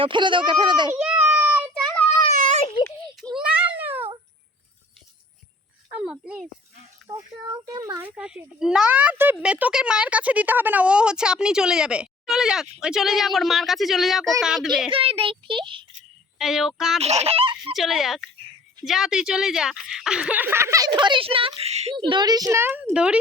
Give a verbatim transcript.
ফেলে দে ওকে ফেলে দে না তুই তোকে মায়ের কাছে দিতে হবে না ও হচ্ছে আপনি চলে যাবে চলে যাক ওই চলে যাক ওর মার কাছে চলে যাক ও কাঁদবে এই ও কাঁদবে চলে যাক যা তুই চলে যা ধরিস না ধরিস না ধরিস